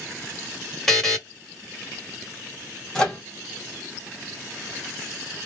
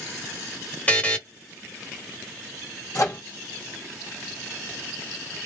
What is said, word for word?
(no speech)